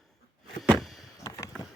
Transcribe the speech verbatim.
(no speech)